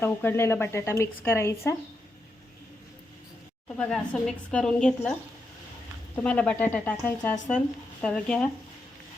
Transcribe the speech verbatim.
आता उकडलेला बटाटा मिक्स करायचा. तर बघा असं मिक्स करून घेतलं. तुम्हाला बटाटा टाकायचा असेल तर घ्या,